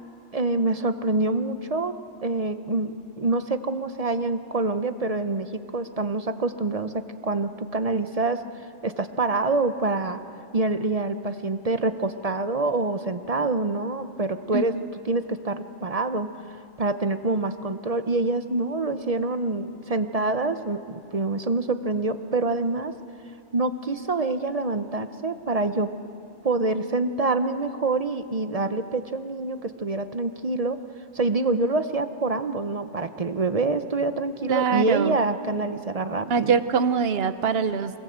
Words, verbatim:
Eh, me sorprendió mucho, eh, mm, no sé cómo sea allá en Colombia, pero en México estamos acostumbrados a que cuando tú canalizas estás parado para y al, y al paciente recostado o sentado, ¿no? Pero tú eres, tú tienes que estar parado para tener como más control. Y ellas no, lo hicieron sentadas, mm, primero eso me sorprendió, pero además no quiso ella levantarse para yo poder sentarme mejor y, y darle pecho al niño, que estuviera tranquilo. O sea, y digo, yo lo hacía por ambos, ¿no? Para que el bebé estuviera tranquilo y Claro, ella canalizara rápido. mayor comodidad para los